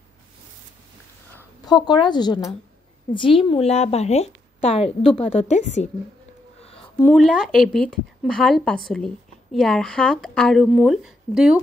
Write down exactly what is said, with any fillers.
ফকৰা যোজনা যি মূলা বাঢ়ে তাৰ দুপাততে চিন। মূলা এবিধ ভাল পাচলি। ইয়াৰ শাক আৰু মূল দুয়ো